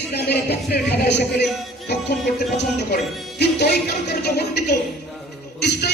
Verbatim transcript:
পক্ষের খাবার সকলে ভক্ষণ করতে পছন্দ করে, কিন্তু ওই কারুকার্য মণ্ডিত